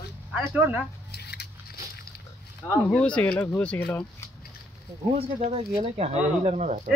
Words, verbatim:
अरे स्टोर ना घुस गेलो घुस गेलो घुस के ज्यादा गेले क्या है यही लगना रहता है।